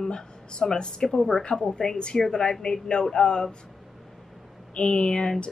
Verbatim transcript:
So I'm going to skip over a couple of things here that I've made note of and